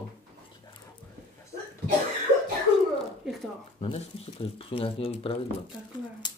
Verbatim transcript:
Jak to? No nesmí se, to je nějaké pravidlo. Takhle.